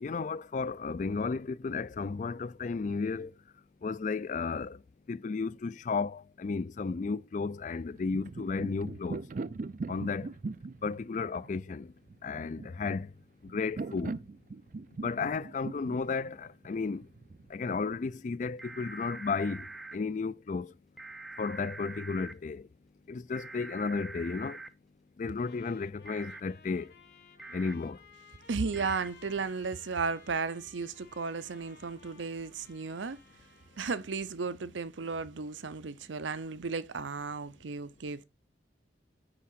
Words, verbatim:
You know what? For uh, Bengali people, at some point of time, New Year was like uh, people used to shop. I mean, some new clothes, and they used to wear new clothes on that particular occasion, and had great food. But I have come to know that, I mean, I can already see that people do not buy any new clothes for that particular day. It's just like another day, you know. They do not even recognize that day anymore. Yeah, until unless our parents used to call us and inform today it's New Year, please go to temple or do some ritual, and we'll be like, ah, okay, okay.